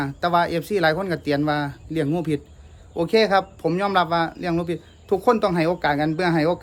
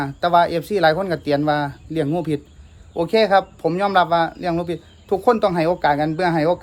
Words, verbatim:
แต่ว่า เอฟ ซี หลายคนก็เตือนว่าเลี้ยงงูผิดโอเคครับผมยอมรับว่าเลี้ยงงูผิดทุกคนต้องให้โอกาสกันเพื่อให้โอกาส